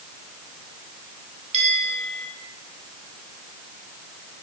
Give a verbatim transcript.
(no speech)